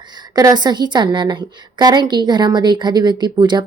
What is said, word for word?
तर असंही चालणार नाही, कारण की घरामध्ये एखादी व्यक्ती पूजा